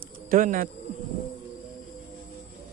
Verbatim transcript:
donat.